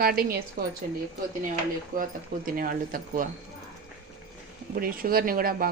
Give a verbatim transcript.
Starting వేసుకోవచ్చండి. ఎక్కువ తినేవాళ్ళు ఎక్కువ, తక్కువ తినేవాళ్ళు తక్కువ. ఇప్పుడు ఈ షుగర్ని కూడా బాగా